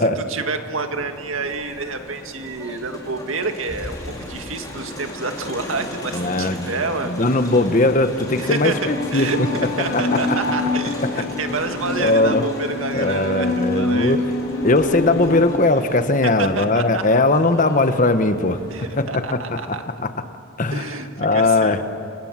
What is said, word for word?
Se tu tiver com uma graninha aí, de repente, dando bobeira, que é um pouco difícil nos tempos atuais, mas se é, tiver, mano... Dando bobeira, tu tem que ser mais específico. Tem várias maneiras é, de dar bobeira com a grana, é, né? Eu sei dar bobeira com ela, ficar sem ela. Ela, ela não dá mole pra mim, pô. Fica assim.